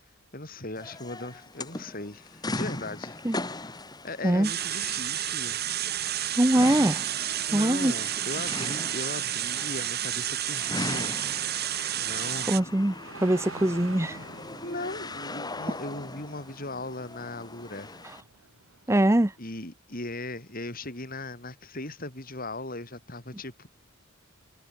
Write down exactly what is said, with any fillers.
Eu não sei, acho que eu vou dar. Eu não sei. De verdade. É, é, é É, muito difícil. não é. Não é muito. Não, eu abri, eu abri a minha cabeça cozinha. Como Não. assim? Cabeça cozinha. Não. Eu vi uma videoaula na Lura. É. E, e, é, e aí eu cheguei na, na sexta videoaula, eu já tava tipo.